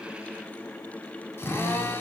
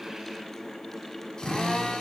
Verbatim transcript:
(no speech)